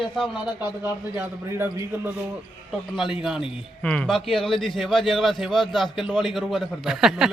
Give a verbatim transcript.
ਇਸ ਹਿਸਾਬ ਨਾਲ ਦਾ ਕੱਦ ਕੱਦ ਤੇ ਜਾਤ ਬਰੀਡ ਆ ਵੀਹ ਕਿਲੋ ਤੋਂ ਟੁੱਟਣ ਵਾਲੀ ਗਾਂ ਨਹੀਂ। ਬਾਕੀ ਅਗਲੇ ਦੀ ਸੇਵਾ, ਜੇ ਅਗਲਾ ਸੇਵਾ ਦਸ ਕਿਲੋ ਵਾਲੀ ਕਰੂਗਾ ਤਾਂ ਫਿਰ ਦਸ ਕਿਲੋ